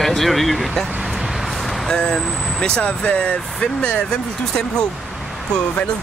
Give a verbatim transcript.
Ja, det er jo ligegyldigt. Ja. Øhm, men så, hvem, hvem vil du stemme på på valget?